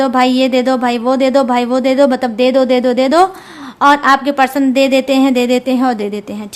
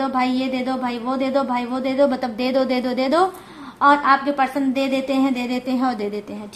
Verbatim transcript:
तो भाई ये दे दो, भाई वो दे दो, भाई वो दे दो, मतलब दे दो दे दो दे दो और आपके पर्सन दे देते हैं दे देते हैं और दे देते हैं।